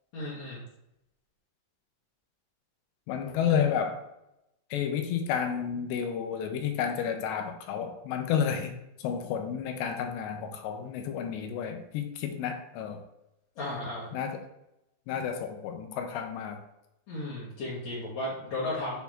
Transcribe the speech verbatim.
อืมอืมมันก็เลยแบบเออวิธีการดีลหรือวิธีการเจรจาของเขาอะมันก็เลยส่งผลในการทำงานของเขาในทุกวันนี้ด้วยพี่คิดนะเอออ่าอ่าน่าจะน่าจะส่งผลค่อนข้างมาก อืมจริงจริงผมว่าโดนัลด์ทรัมป์